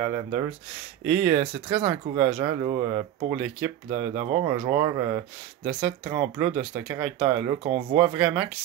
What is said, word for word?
Islanders. Et euh, c'est très encourageant là, euh, pour l'équipe d'avoir un joueur euh, de cette trempe-là, de ce caractère-là, qu'on voit vraiment qu'il